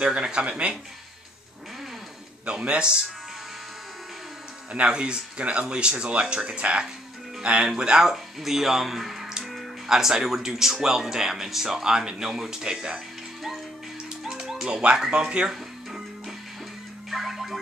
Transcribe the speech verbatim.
they're going to come at me. They'll miss. And now he's going to unleash his electric attack. And without the um, out of sight, it would do twelve damage, so I'm in no mood to take that. A little whack-a-bump here.